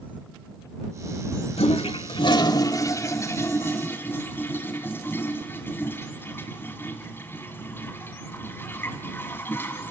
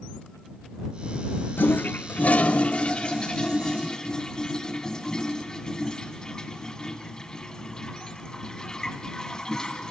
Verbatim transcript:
(no speech)